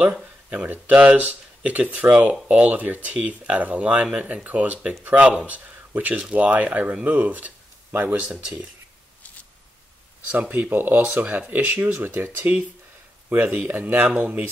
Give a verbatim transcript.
and what it does, it could throw all of your teeth out of alignment and cause big problems, which is why I removed my wisdom teeth. Some people also have issues with their teeth where the enamel meets